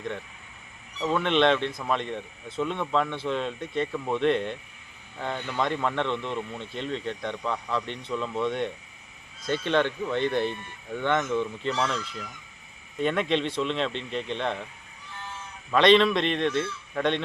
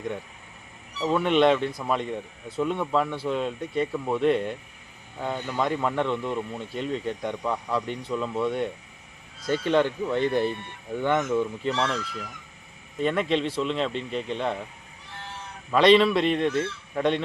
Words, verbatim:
கேட்குறாரு. ஒன்றும் இல்லை அப்படின்னு சமாளிக்கிறார். சொல்லுங்கப்பான்னு சொல்லிட்டு கேட்கும்போது இந்த மாதிரி மன்னர் வந்து ஒரு மூணு கேள்வி கேட்டார்ப்பா அப்படின்னு சொல்லும்போது சேக்கிழாருக்கு வயது ஐந்து. அதுதான் அங்கே ஒரு முக்கியமான விஷயம். என்ன கேள்வி சொல்லுங்கள் அப்படின்னு கேட்கல. மலையினும் பெரியது, கடலினும்